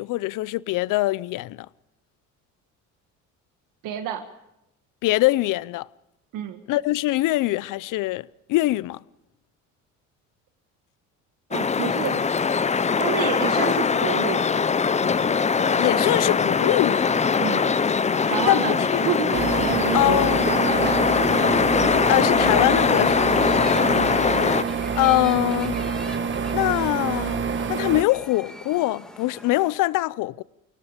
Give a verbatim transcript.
或者说是别的语言的？别的。别的语言的，嗯。那就是粤语还是粤语吗？它那个算是母语。也算是母语，台湾的。但不是哦，呃，是台湾的歌手。嗯，那那他没有火过，不是没有算大火过。